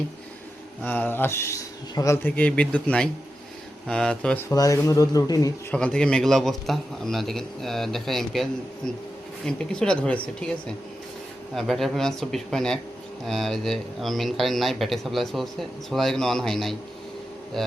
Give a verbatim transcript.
আজ সকাল থেকে বিদ্যুৎ নাই, তবে সোলারে কোনো রোদ উঠেনি, সকাল থেকে মেঘলা অবস্থা। আপনাদেরকে দেখা এমপিআর এমপিআর কিছুটা ধরেছে, ঠিক আছে। ব্যাটারি পারফরম্যান্স চব্বিশ পয়েন্ট এক, যে মেন কারেন্ট নাই, ব্যাটারি সাপ্লাই চলছে, সোলারে কোনো অন হয় নাই।